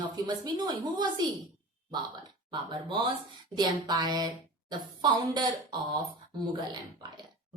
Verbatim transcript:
of you must be knowing. Who was he? Babur. Babur was the empire, the founder of Mughal Empire.